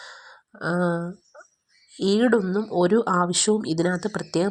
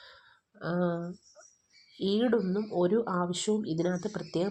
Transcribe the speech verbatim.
ഈടൊന്നും ഒരു ആവശ്യവും ഇതിനകത്ത് പ്രത്യേകം